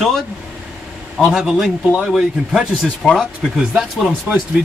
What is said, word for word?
I'll have a link below where you can purchase this product, because that's what I'm supposed to be